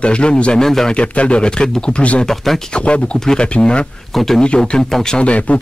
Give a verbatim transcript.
Là nous amène vers un capital de retraite beaucoup plus important qui croît beaucoup plus rapidement compte tenu qu'il n'y a aucune ponction d'impôt